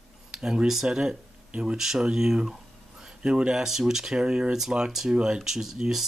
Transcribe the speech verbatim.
and reset it, it would show you, it would ask you which carrier it's locked to. I choose use